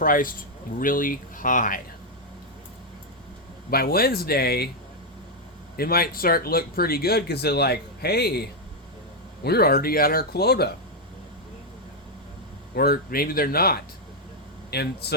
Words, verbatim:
priced really high. By Wednesday, it might start to look pretty good because they're like, hey, we're already at our quota. Or maybe they're not. And so